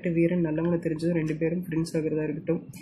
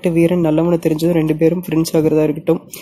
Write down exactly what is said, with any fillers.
வீரன் நல்லவனு தெரிஞ்சதும் ரெண்டு பேரும் ஃப்ரெண்ட்ஸ் ஆகிறதா இருக்கட்டும்.